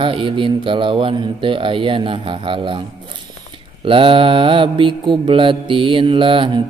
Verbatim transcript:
hailin kalawan henteu aya naha halang. La bikublatin lah